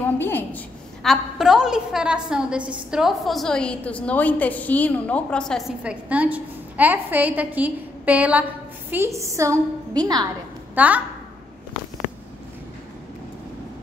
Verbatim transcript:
o ambiente. A proliferação desses trofozoítos no intestino, no processo infectante, é feita aqui pela fissão binária, tá?